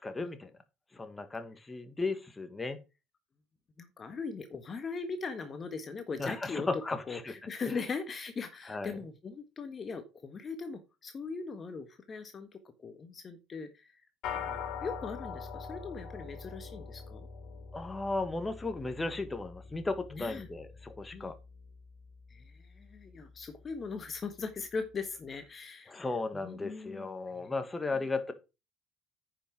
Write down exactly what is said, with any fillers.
かるみたいな、そんな感じですね。なんかある意味お祓いみたいなものですよね、これ邪気をそうかもしとかこれなう、ね。いや、い。はい。でもほんとに、いや、これでも、そういうのがあるお風呂屋さんとかこう温泉って、あの、よくあるんですか？それともやっぱり珍しいんですか？ああ、ものすごく珍しいと思います。見たことねないんで、そこしえ。うん。か。ええ、いや、すごいものが存在するんですね。そうなんですうーん。よ。まあ、それありがた